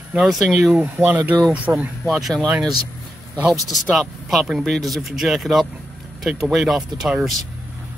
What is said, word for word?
Another thing you want to do from watching online is it helps to stop popping the bead is if you jack it up, take the weight off the tires.